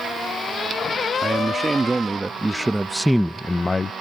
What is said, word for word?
I am ashamed only that you should have seen me in my